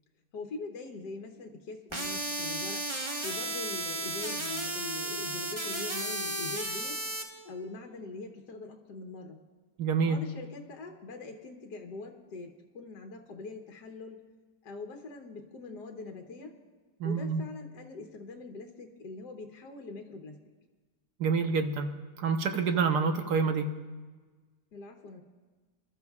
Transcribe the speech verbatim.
هو في بدايل زي مثلًا أكياس القماش أو الورق، وبرضه الإزاز ال ال الزجاجات اللي هي النايلون الإزاز ديّة، أو المعدن اللي هي بتستخدم أكتر من مرّة. بعض جميل. الشركات بقى بدأت تنتج عبوات بتكون عندها قابلية للتحلل، أو مثلًا بتكون من مواد نباتية، وده إمم. فعلًا قلل استخدام البلاستيك اللي هو بيتحول لميكرو بلاستيك. جميل جدًا. أنا متشكر جدًا على المعلومات القيّمة دي. العفو أنا